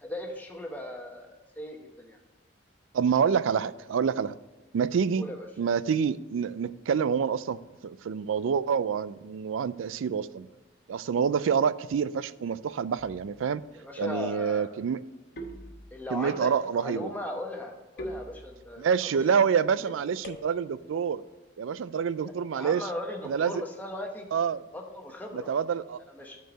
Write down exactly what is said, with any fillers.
ادائي في الشغل بقى سيء جدا يعني. طب ما اقول لك على حاجه اقول لك على حاجه ما قول يا تيجي باشا. ما تيجي ن- نتكلم عموما اصلا في في الموضوع وعن وعن تاثيره اصلا. اصل الموضوع ده فيه اراء كتير فشخ ومفتوحه على البحر يعني فاهم. يا باشا، يعني آه، كم- لو كميه عندك اراء رهيبه. معلومه قولها قولها يا باشا، انت انت ماشي راجل لا يا باشا دكتور. معلش انت راجل دكتور يا باشا انت راجل دكتور يا عم انا معلش. راجل احنا دكتور، لازم بس انا دلوقتي اه بطلب الخبره. نتبادل. انا مش